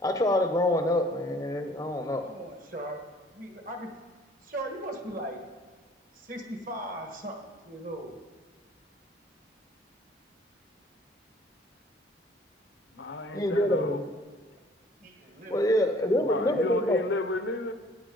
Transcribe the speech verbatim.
I tried it growing up, man. I don't know. Oh, Sharp. We, I could, Sharp, you must be like sixty-five something years old. I ain't that old. Well, yeah. Remember, remember, remember,